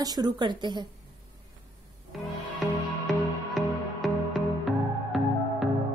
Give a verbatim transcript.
शुरू करते हैं।